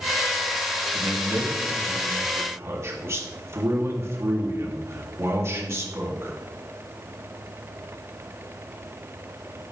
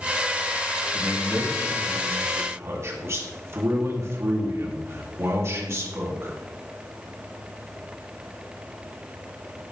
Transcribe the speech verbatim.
And Nick Hutch was thrilling through him while she spoke.